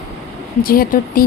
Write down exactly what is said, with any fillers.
যেহেতু তিন